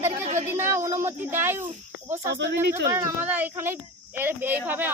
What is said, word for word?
যদি না অনুমতি দেয় উপস্বাস্থ্য কেন্দ্র আমরা এখানে এইভাবে